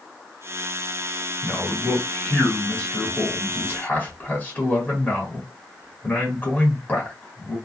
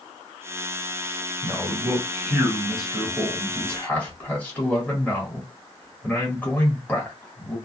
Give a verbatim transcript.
Now look here, Mister Holmes, it's half past eleven now, and I am going back